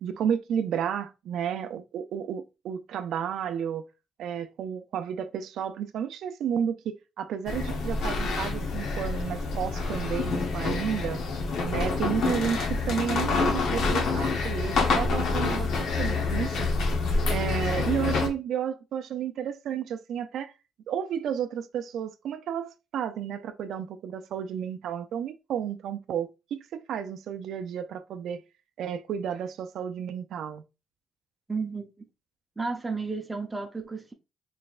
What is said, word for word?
de como equilibrar, né, o o o o trabalho, eh, com com a vida pessoal, principalmente nesse mundo que, apesar de já estar em casa há cinco anos, mas pós-pandêmico ainda, né, tem muita gente que também eh, e hoje eu tô achando interessante, assim, até ouvir das outras pessoas como é que elas fazem, né, para cuidar um pouco da saúde mental. Então me conta um pouco, o que que você faz no seu dia a dia para poder, eh, cuidar da sua saúde mental? Uhum. Nossa, amiga, esse é um tópico, assim,